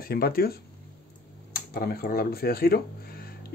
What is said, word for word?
cien vatios para mejorar la velocidad de giro.